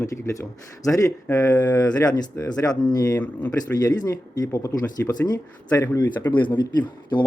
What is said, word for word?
Не тільки для цього. Взагалі, зарядні, зарядні пристрої є різні і по потужності, і по ціні. Це регулюється приблизно від пів кіловата